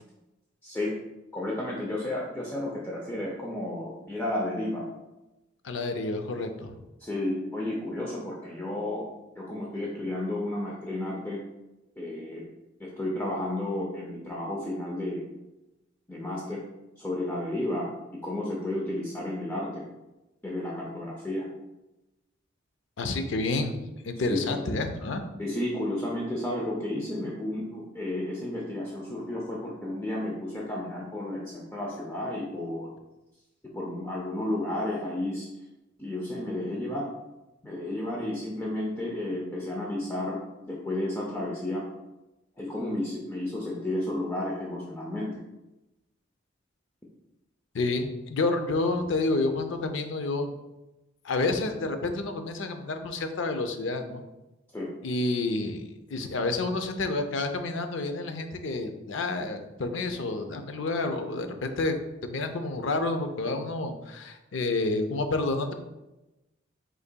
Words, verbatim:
Sí, completamente. Yo sé, a- yo sé a lo que te refieres, es como ir a la deriva. A la deriva, correcto. Sí, oye, curioso, porque yo, yo como estoy estudiando una maestría en arte, eh, estoy trabajando en mi trabajo final de, de máster sobre la deriva y cómo se puede utilizar en el arte desde la cartografía. Así que bien, Sí, interesante esto, ¿ah? sí, sí, curiosamente, ¿sabes lo que hice? Me pu- eh, esa investigación surgió fue porque un día me puse a caminar por el centro de la ciudad y por, y por algunos lugares ahí, y yo sé, me dejé llevar, me dejé llevar y simplemente eh, empecé a analizar después de esa travesía el cómo me, hizo- me hizo sentir esos lugares emocionalmente. Sí, yo, yo te digo, yo cuando camino, yo a veces de repente uno comienza a caminar con cierta velocidad, ¿no? Sí, Y, y s- a veces uno siente que va que va caminando y viene la gente que, ah, permiso, dame lugar, o de repente te miran como raro porque va uno eh, como perdonando